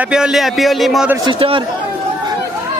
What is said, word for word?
Happy Holi, happy Holi, mother sister.